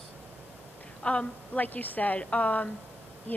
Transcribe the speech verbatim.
Um, like you said, um, you